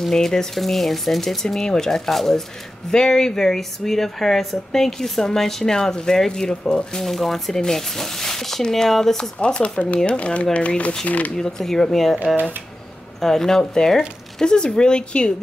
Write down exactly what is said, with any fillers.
made this for me and sent it to me, which I thought was very, very sweet of her. So thank you so much, Chanel. It's very beautiful. I'm gonna go on to the next one. Chanel, this is also from you, and I'm gonna read what you, you look like you wrote me a, a, a note there. This is really cute.